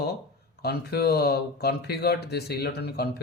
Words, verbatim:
configured this electronic configuration